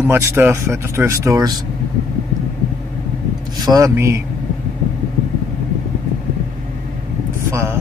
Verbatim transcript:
Much stuff at the thrift stores. Funny. Fun.